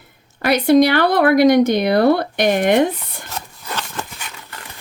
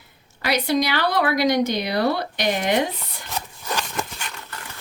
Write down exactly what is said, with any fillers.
All right, so now what we're gonna do is